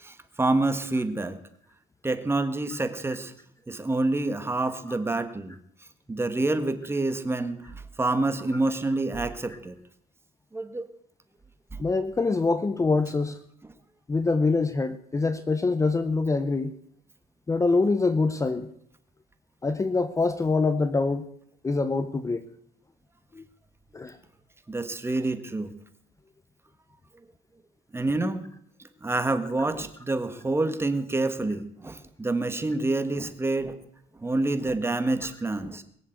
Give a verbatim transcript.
Farmers' feedback. Technology success is only half the battle. The real victory is when farmers emotionally accept it. My uncle is walking towards us with the village head. His expression doesn't look angry. That alone is a good sign. I think the first wall of the doubt is about to break. That's really true. And you know, I have watched the whole thing carefully. The machine really sprayed only the damaged plants.